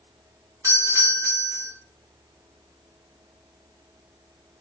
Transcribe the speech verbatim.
(no speech)